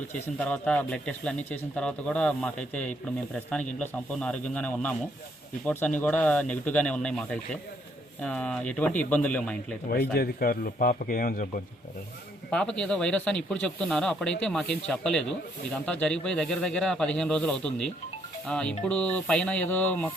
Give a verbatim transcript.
చేసిన తర్వాత బ్లడ్ టెస్టులు అన్నీ చేసిన తర్వాత కూడా మాకైతే ఇప్పుడు మేము ప్రస్తుతానికి ఇంట్లో సంపూర్ణ ఆరోగ్యంగానే ఉన్నాము. రిపోర్ట్స్ అన్నీ కూడా నెగిటివ్గానే ఉన్నాయి. మాకైతే ఎటువంటి ఇబ్బందులు లేవు మా ఇంట్లో. వైద్య అధికారులు పాపకి ఏమని చెప్పారు? పాపకి ఏదో వైరస్ అని ఇప్పుడు చెప్తున్నారు, అప్పుడైతే మాకేం చెప్పలేదు. ఇదంతా జరిగిపోయి దగ్గర దగ్గర పదిహేను రోజులు అవుతుంది. ఇప్పుడు పైన ఏదో